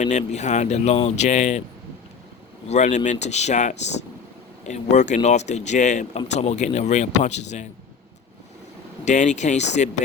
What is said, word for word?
and then behind the long jab, running them into shots and working off the jab. I'm talking about getting a ring of punches in. Danny can't sit back.